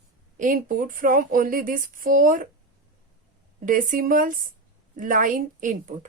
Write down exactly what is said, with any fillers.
input from only these four decimals line input.